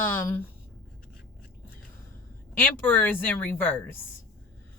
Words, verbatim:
um, Emperor is in reverse.